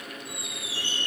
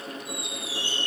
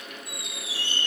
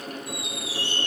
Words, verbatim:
(no speech)